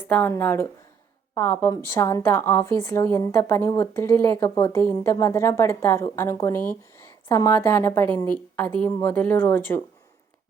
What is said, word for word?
చేస్తా అన్నాడు. పాపం శాంత ఆఫీస్లో ఎంత పని ఒత్తిడి లేకపోతే ఇంత మదన పడతారు అనుకుని సమాధానపడింది. అది మొదలు రోజు.